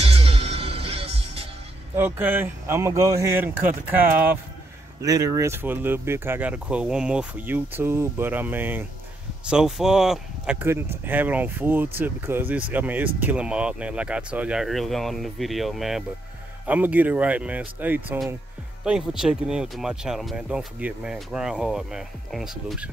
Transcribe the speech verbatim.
Okay, I'm gonna go ahead and cut the car off. Let it rest for a little bit, cause I gotta quote one more for YouTube. But I mean, so far I couldn't have it on full tip because it's, I mean, it's killing my alternate, like I told y'all earlier on in the video, man. But I'm gonna get it right, man. Stay tuned. Thank you for checking in with my channel, man. Don't forget, man, grind hard, man, on the solution.